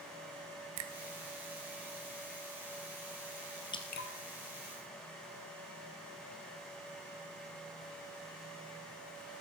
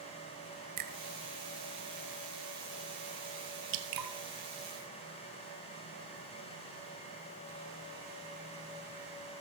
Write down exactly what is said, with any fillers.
(no speech)